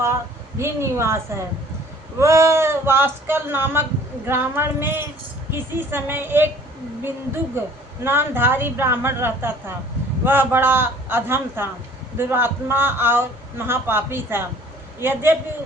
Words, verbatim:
भी निवास है। वह वास्कल नामक ग्रामण में किसी समय एक बिंदुक नामधारी ब्राह्मण रहता था। वह बड़ा अधम था, दुरात्मा और महापापी था। यद्यपि